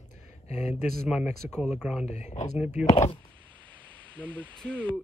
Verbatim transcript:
And this is my Mexicola Grande. Isn't it beautiful? Number two